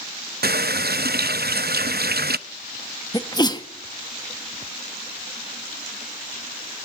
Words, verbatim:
(no speech)